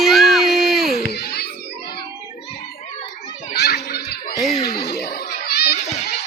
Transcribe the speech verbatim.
Hey.